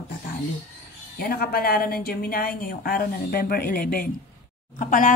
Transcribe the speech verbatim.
Tatalo. Yan ang kapalaran ng Gemini ngayong araw na November eleven. Kapalaran